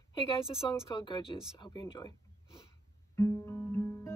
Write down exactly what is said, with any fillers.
Hey guys, this song is called Grudges. I hope you enjoy.